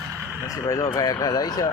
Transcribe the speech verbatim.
નસીભાઈ જો ગાય ઘા જાય છે.